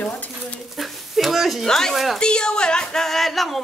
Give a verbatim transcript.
我要 T V， T V 是 T V 了。第二位来来来，让我。